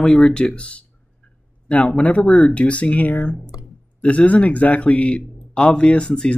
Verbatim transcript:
we reduce. Now, whenever we're reducing here, this isn't exactly obvious since these